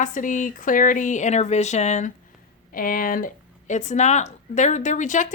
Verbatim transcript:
capacity, clarity, inner vision, and it's not, they're they're rejecting